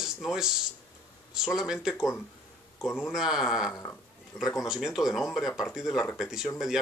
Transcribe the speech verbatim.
no es solamente con, con un reconocimiento de nombre a partir de la repetición mediática